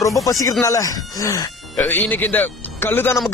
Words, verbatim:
ரொம்ப பசிக்கிறதுனால இன்னைக்கு இந்த கல்லுதான் நமக்கு